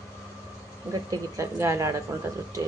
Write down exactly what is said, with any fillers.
గట్టిగా ఇట్లా గాలి ఆడకుండా చుట్టేసి